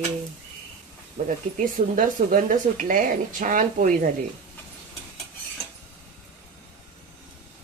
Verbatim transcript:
बघा किती सुंदर सुगंध सुटलाय आणि छान पोळी झाली.